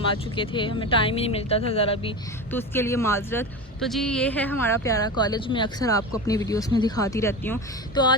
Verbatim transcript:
आ चुके थे, हमें टाइम ही नहीं मिलता था ज़रा भी, तो उसके लिए माजरत। तो जी ये है हमारा प्यारा कॉलेज, मैं अक्सर आपको अपनी वीडियोस में दिखाती रहती हूँ। तो आज